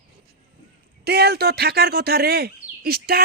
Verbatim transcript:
তেল তো থাকার কথা রে। স্টার্ট